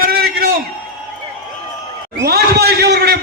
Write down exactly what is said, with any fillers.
வரவேற்கிறோம். வாஜ்பாய் அவர்களுடைய